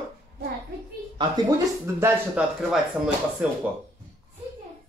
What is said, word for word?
Да, а ты будешь дальше-то открывать со мной посылку?